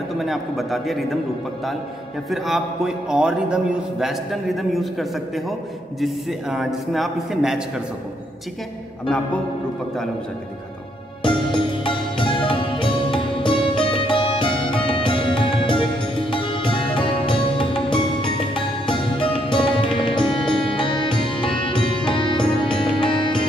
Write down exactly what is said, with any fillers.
तो मैंने आपको बता दिया रिदम रूपक ताल, या फिर आप कोई और rhythm use western rhythm use कर सकते हो जिससे जिसमें आप इसे मैच कर सको। ठीक है, अब मैं आपको रूपक ताल में बजा के दिखाता हूँ।